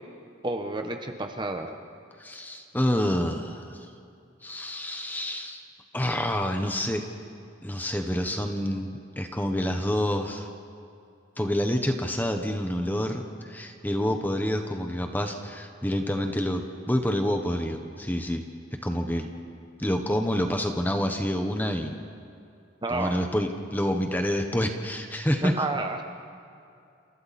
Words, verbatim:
O beber leche pasada. Ah, Ay, no sé, no sé, pero son, es como que las dos, porque la leche pasada tiene un olor y el huevo podrido es como que capaz directamente lo, voy por el huevo podrido, sí, sí, es como que lo como, lo paso con agua así de una y, y bueno, Ah, después lo vomitaré después. ah.